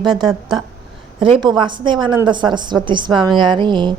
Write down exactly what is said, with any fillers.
దత్త. రేపు వాసుదేవానంద సరస్వతి స్వామి గారి